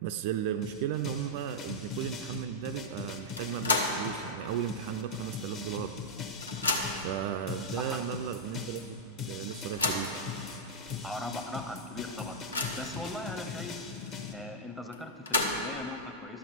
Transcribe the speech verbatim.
بس المشكله ان هم ان كل امتحان من ده بيبقى محتاج مبلغ فلوس، يعني اول امتحان ده ب خمسة آلاف دولار، فده مبلغ ان انت لسه رايح تجيبه. اه رقم كبير طبعا، بس والله انا شايف آه انت ذكرت في البدايه نقطه كويسه.